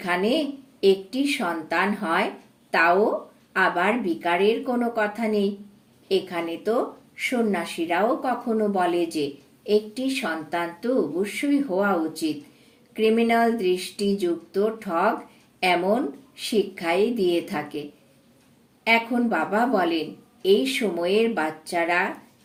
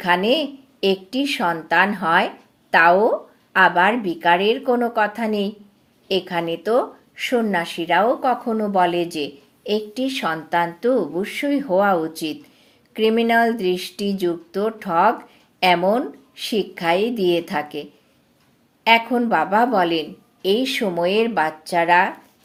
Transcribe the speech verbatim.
যেখানে একটি সন্তান হয় তাও আবার বিকারের কোনো কথা নেই। এখানে তো সন্ন্যাসীরাও কখনো বলে যে একটি সন্তান তো অবশ্যই হওয়া উচিত। ক্রিমিনাল দৃষ্টিযুক্ত ঠগ এমন শিক্ষাই দিয়ে থাকে। এখন বাবা বলেন, এই সময়ের বাচ্চারা